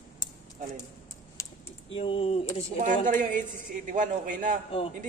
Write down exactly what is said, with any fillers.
Alin? Yung ito yung eight six eight one okay na. Oh. Hindi